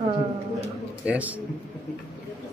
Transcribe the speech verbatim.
Uh... Yes.